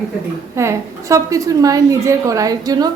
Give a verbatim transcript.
হ্যাঁ, সবকিছুর মায়ের নিজের করা, এর জন্য